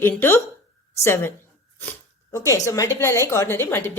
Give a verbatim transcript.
into seven. Okay, so multiply like ordinary multiply.